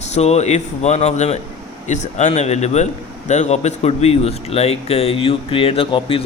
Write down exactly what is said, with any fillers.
So if one of them is unavailable, the copies could be used. Like uh, you create the copies